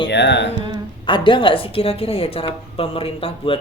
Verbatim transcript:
Ya. Hmm. Ada nggak sih kira-kira ya cara pemerintah buat